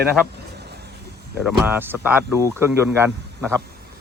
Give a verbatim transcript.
นะครับเดี๋ยวเรามาสตาร์ทดูเครื่องยนต์กันนะครับ